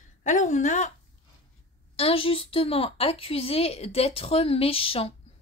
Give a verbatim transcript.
Alors on a injustement accusé d'être méchant.